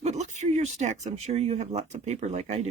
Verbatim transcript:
But look through your stacks. I'm sure you have lots of paper like I do.